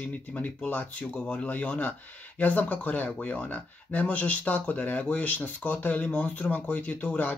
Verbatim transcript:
niti manipulaciju govorila i ona. Ja znam kako reaguje ona. Ne možeš tako da reaguješ na Scotta ili monstruma koji ti je to uradio.